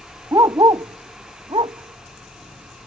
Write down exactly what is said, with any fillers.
Woo, woo, woo.